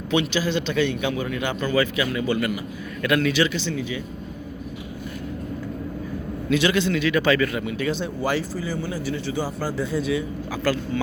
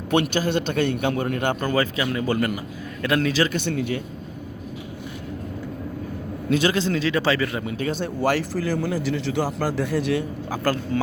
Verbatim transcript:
পঞ্চাশ হাজার টাকা ইনকাম করেন, এটা আপনার ওয়াইফকে আপনি বলবেন না। এটা নিজের কাছে নিজে নিজের কাছে নিজে এটা প্রাইভেট রাখবেন, ঠিক আছে? ওয়াইফ হইলে মনে জিনিস যদি আপনার দেখে যে আপনার